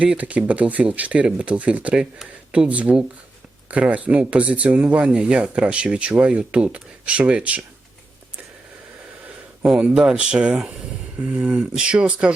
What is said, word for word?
Грі такі Battlefield чотири, Battlefield три. Тут звук краще. Ну, позиціонування я краще відчуваю тут. Швидше. О, далі. Що скажу?